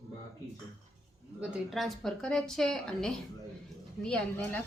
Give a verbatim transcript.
બાકી છે બધું ટ્રાન્સફર કરે છે અને વિયાનને